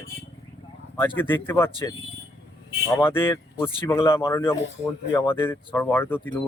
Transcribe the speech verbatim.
আজকে দেখতে পাচ্ছেন আমাদের পশ্চিমবাংলার মাননীয় মুখ্যমন্ত্রী, আমাদের সর্বভারতীয় তৃণমূল